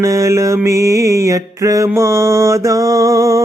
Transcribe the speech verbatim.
நலமேயற்ற மாதா